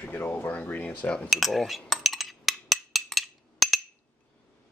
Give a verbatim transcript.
Get all of our ingredients out into the bowl.